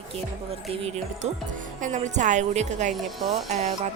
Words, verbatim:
ഇരിക്കുകയായിരുന്നു. അപ്പോൾ വെറുതെ വീഡിയോ എടുത്തു. നമ്മൾ ചായ കൂടിയൊക്കെ കഴിഞ്ഞപ്പോൾ